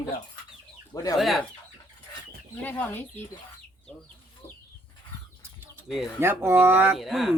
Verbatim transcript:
เดี๋ยวบ่เดี๋ยวเนี่ยไม่ได้ทองนี้สินี่ยับออก